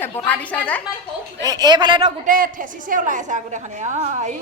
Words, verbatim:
বটা দিছে যে এইফালে তো গোটেই ঠেচিছে ওলাই আছে আগতে খানি